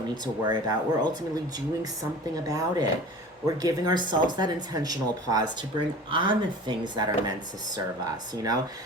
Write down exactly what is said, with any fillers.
need to worry about. We're ultimately doing something about it. We're giving ourselves that intentional pause to bring on the things that are meant to serve us, you know?